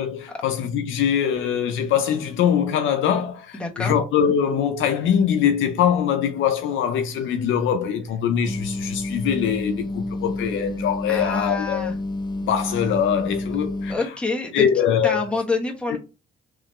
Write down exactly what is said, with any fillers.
Parce que vu que j'ai, heu, j'ai passé du temps au Canada, D'accord. genre, heu, mon timing, il était pas en adéquation avec celui de l'Europe, étant donné je suis je suivais les les coupes européennes, genre Real, Ah! Barcelone et tout OK, et donc tu as heu abandonné pour le